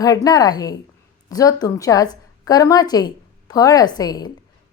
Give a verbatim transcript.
घडणार आहे, जो तुमच्याच कर्माचे फळ असेल.